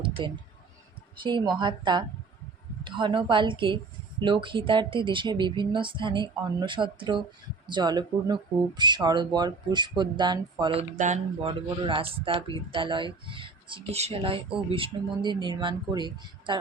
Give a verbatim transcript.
করতেন। সেই মহাত্মা ধনপালকে লোকহিতার্থে দেশের বিভিন্ন স্থানে অন্নসত্র, জলপূর্ণ কূপ, সরোবর, পুষ্পোদ্যান, ফলোদ্যান, বড় বড় রাস্তা, বিদ্যালয়, চিকিৎসালয় ও বিষ্ণু মন্দির নির্মাণ করে তার